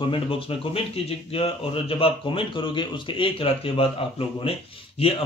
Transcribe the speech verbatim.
comment box में comment कीजिएगा और जब आप कमेंट करोगे उसके एक रात के बाद आप लोगों ने ये